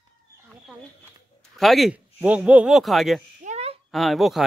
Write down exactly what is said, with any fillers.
खा गई वो वो वो खा गया हाँ वो खा